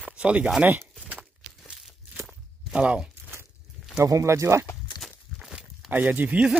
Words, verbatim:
Só ligar, né? Olha lá, ó. Nós vamos lá de lá. Aí a divisa.